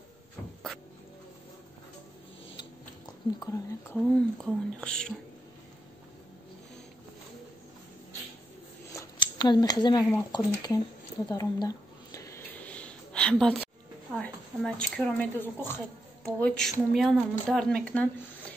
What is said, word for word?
Makaronlar kavun kavun yaxşı. لازم نخزنها مع القرنكين لدارهم ده بعد هاي لما تشكرهم يدزقوا خد بوش مميانا مدار مكنن